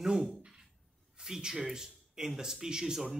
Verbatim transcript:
new features in the species or